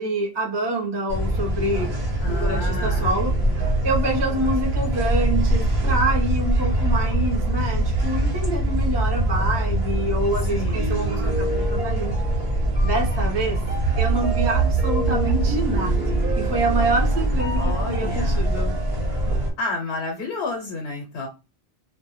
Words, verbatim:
E a banda ou sobre o artista Ah. solo, eu vejo as músicas antes pra ir um pouco mais, né, tipo, entendendo melhor a vibe ou às vezes conhecer uma Sim. música pra poder cantar junto. Dessa vez, eu não vi absolutamente nada, e foi a maior surpresa que eu poderia ter Olha. tido. Ah, maravilhoso, né, então.